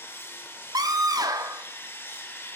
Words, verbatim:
(no speech)